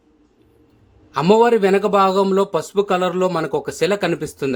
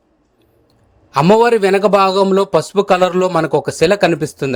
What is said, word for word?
అమ్మవారి వెనక భాగంలో పసుపు కలర్లో మనకు ఒక శిల కనిపిస్తుంది.